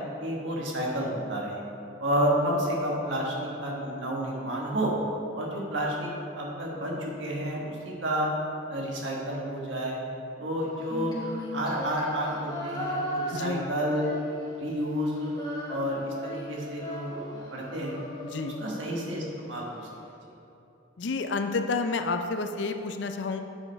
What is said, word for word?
कि वो रिसाइकल होता रहे और कम से कम प्लास्टिक का नवनिर्माण हो और जो प्लास्टिक अब तक बन चुके हैं उसी का अ, रिसाइकल हो जाए। तो जो आर, आर, आर बोलते हैं तो जी। रिसाइकल, रीयूज़ और इस तरीके से जो पढ़ते हैं, जी। उसका सही से इस्तेमाल हो सके। जी। जी, अंततः मैं आपसे बस यही पूछना चाहूँ